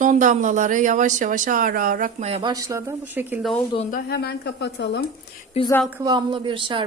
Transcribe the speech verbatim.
Son damlaları yavaş yavaş ağır ağır akmaya başladı. Bu şekilde olduğunda hemen kapatalım. Güzel kıvamlı bir şerbet